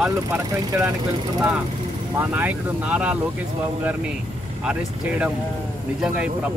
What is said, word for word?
వాళ్ళు పరకరించడానికి వెళ్తున్న మా నాయకుడు నారా లోకేష్ బాబు గారిని అరెస్ట్ చేయడం నిజంగా ఈ